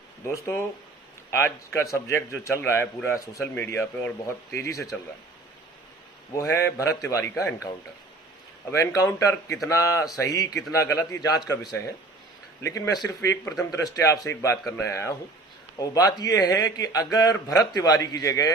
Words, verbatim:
दोस्तों, आज का सब्जेक्ट जो चल रहा है पूरा सोशल मीडिया पे और बहुत तेज़ी से चल रहा है, वो है भरत तिवारी का एनकाउंटर। अब एनकाउंटर कितना सही कितना गलत ये जांच का विषय है, लेकिन मैं सिर्फ एक प्रथम दृष्टया आपसे एक बात करने आया हूँ। और बात ये है कि अगर भरत तिवारी की जगह